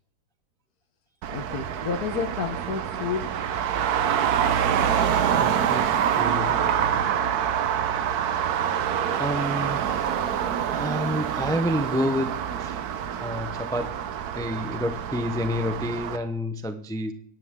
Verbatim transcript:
Okay, what is your comfort food? Um, um, I will go with uh, chapati, rotis, any rotis and sabjis.